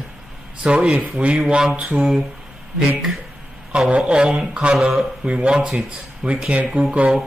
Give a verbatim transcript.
So if we want to pick our own color we want it, we can Google